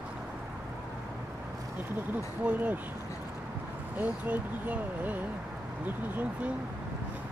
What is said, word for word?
Heb je nog genoeg voor je neus? één, twee, drie, zo. Lig je er zoveel?